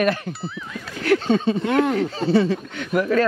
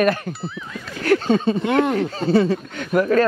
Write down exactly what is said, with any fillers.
बकरिया